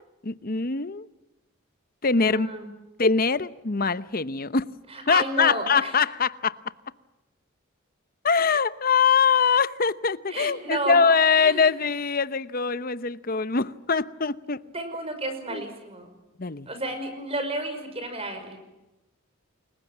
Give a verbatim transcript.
Mm, mm, tener, Mm, tener mal genio. Ay, no. Está No, bueno, sí, es el colmo, es el colmo. tengo uno que es malísimo. Dale. O sea, ni- lo leo y ni siquiera me da risa.